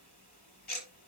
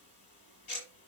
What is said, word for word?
(no speech)